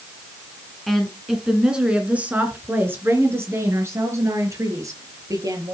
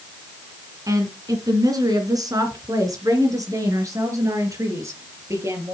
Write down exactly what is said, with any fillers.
And if the misery of this soft place bring in disdain ourselves and our entreaties, began